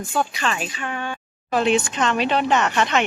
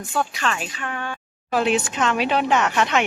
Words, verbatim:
สดขายค่ะบริสค่ะไม่โดนด่าค่ะถ่าย